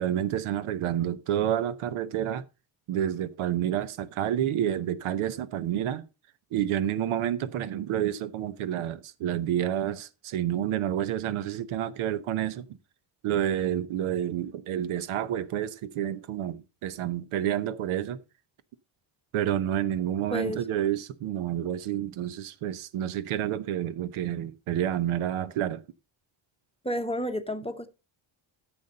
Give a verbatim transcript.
Realmente están arreglando toda la carretera desde Palmira hasta Cali y desde Cali hasta Palmira. Y yo en ningún momento, por ejemplo, he visto como que las, las vías se inunden o algo así. O sea, no sé si tenga que ver con eso. Lo del, lo del el desagüe, pues, que quieren como, están peleando por eso. Pero no, en ningún momento Pues yo he visto como algo así. Entonces, pues, no sé qué era lo que, lo que peleaban, no era claro. Pues Juanjo, yo tampoco